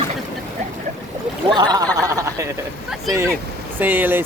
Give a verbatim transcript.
ว้าวเซเซเลย